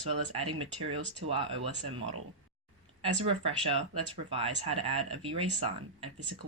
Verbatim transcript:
as well as adding materials to our O S M model. As a refresher, let's revise how to add a V-Ray sun and physical